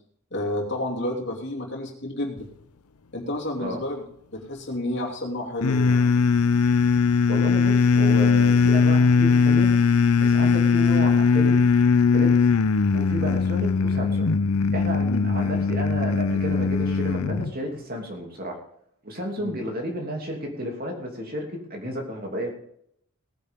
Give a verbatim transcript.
آآ طبعًا دلوقتي بقى في مكانس كتير جدًا، أنت مثلًا بالنسبة آه. لك بتحس إن إيه أحسن نوع حلو؟ والله بُص، هو في أنواع كتير حلوة، بس عندك في نوع حلو ترندز وفي Panasonic وSamsung. إحنا عن عن نفسي أنا قبل كده لمّا جيت أشتري مكنسة اشتريت الSamsung بصراحة، وSamsung إمم. الغريب إنها شركة تليفونات بس شركة أجهزة كهربائية